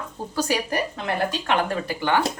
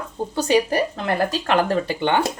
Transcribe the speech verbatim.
உப்பு சேர்த்து நம்ம எல்லாத்தையும் கலந்து விட்டுக்கலாம்.